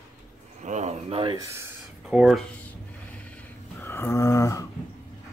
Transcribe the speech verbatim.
Oh, nice. Of course. Uh,